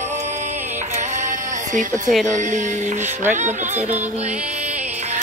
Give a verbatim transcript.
Sweet potato leaves, regular potato leaves,